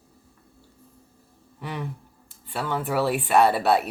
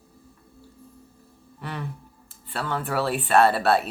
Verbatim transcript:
Hmm. Someone's really sad about you.